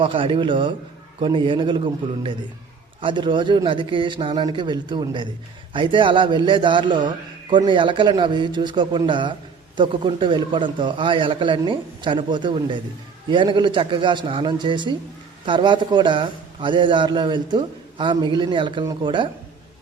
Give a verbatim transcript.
ఒక అడవిలో కొన్ని ఏనుగుల గుంపులు ఉండేది. అది రోజు నదికి స్నానానికి వెళ్తూ ఉండేది. అయితే అలా వెళ్ళే దారిలో కొన్ని ఎలకలను అవి చూసుకోకుండా తొక్కుకుంటూ వెళ్ళిపోవడంతో ఆ ఎలకలన్నీ చనిపోతూ ఉండేది. ఏనుగులు చక్కగా స్నానం చేసి తర్వాత కూడా అదే దారిలో వెళ్తూ ఆ మిగిలిన ఎలకలను కూడా